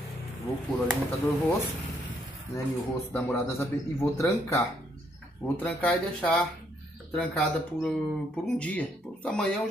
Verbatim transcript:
Vou pôr o alimentador rosto, né, no rosto da morada das abelhas, e vou trancar. Vou trancar e deixar trancada por, por um dia. Amanhã eu